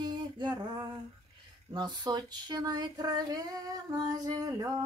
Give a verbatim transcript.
горах, на сочиной траве, на зеленом